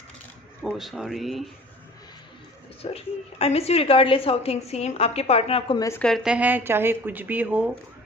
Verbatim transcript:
Oh sorry, sorry. I miss you regardless how things seem. आपके partner आपको miss करते हैं चाहे कुछ भी हो.